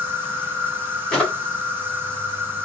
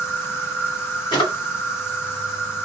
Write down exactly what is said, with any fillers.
(no speech)